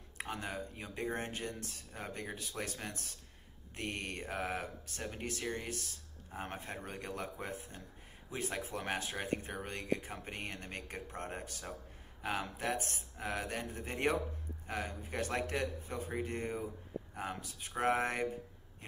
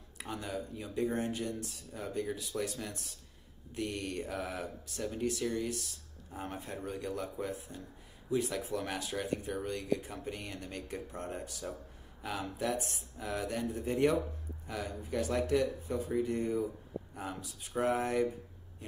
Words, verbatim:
on the you know bigger engines, uh, bigger displacements. The uh, seventy series um, I've had really good luck with, and we just like Flowmaster. I think they're a really good company and they make good products. So um, that's uh, the end of the video. Uh, if you guys liked it, feel free to um, subscribe.